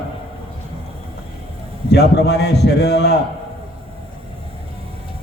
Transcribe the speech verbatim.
ज्याप्रमाणे शरीराला